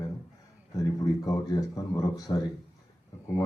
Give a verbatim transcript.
ఇప్పుడు ఈ కవర్ చేస్తాను మరొకసారి కుమార్